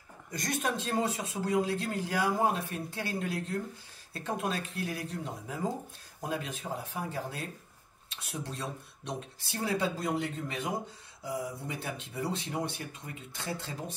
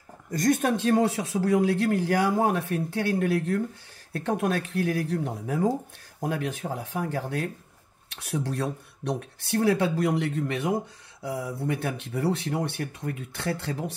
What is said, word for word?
Juste un petit mot sur ce bouillon de légumes. Il y a un mois, on a fait une terrine de légumes. Et quand on a cuit les légumes dans la même eau, on a bien sûr à la fin gardé ce bouillon. Donc, si vous n'avez pas de bouillon de légumes maison, euh, vous mettez un petit peu d'eau. Sinon, essayez de trouver du très très bon